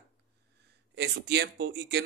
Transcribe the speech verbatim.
en su tiempo y que